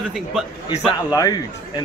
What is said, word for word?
I think, but is but, that allowed? In